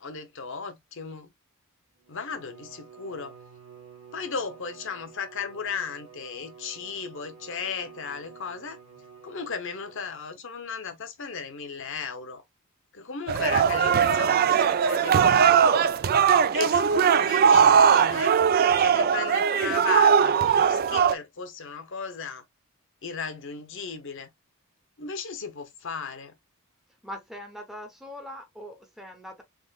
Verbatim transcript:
Ho detto ottimo, vado di sicuro. Poi dopo, diciamo, fra carburante e cibo, eccetera, le cose, comunque mi è venuta, sono andata a spendere mille euro, che comunque era che fosse una cosa irraggiungibile. Invece si può fare. Ma sei andata da sola o sei andata